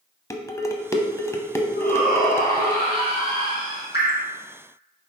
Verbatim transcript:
(no speech)